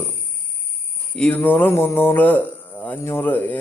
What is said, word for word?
ഇരുന്നൂറ് മുന്നൂറ് അഞ്ഞൂറ്